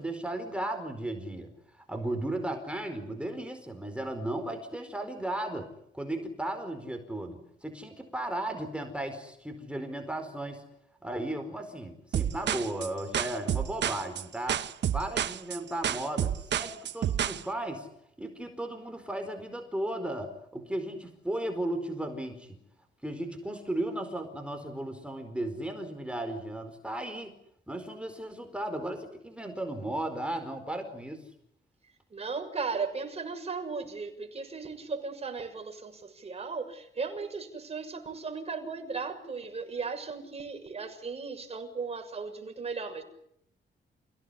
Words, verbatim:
deixar ligado no dia a dia. A gordura da carne, uma delícia, mas ela não vai te deixar ligada, conectada no dia todo. Você tinha que parar de tentar esses tipos de alimentações. Aí, assim, assim na boa, Chayane, uma bobagem, tá? Para de inventar moda, segue o que todo mundo faz e o que todo mundo faz a vida toda. O que a gente foi evolutivamente, o que a gente construiu na, sua, na nossa evolução em dezenas de milhares de anos, está aí. Nós somos esse resultado. Agora você fica inventando moda. Ah, não, para com isso. Não, cara, pensa na saúde, porque se a gente for pensar na evolução social, realmente as pessoas só consomem carboidrato e, e acham que assim estão com a saúde muito melhor, mas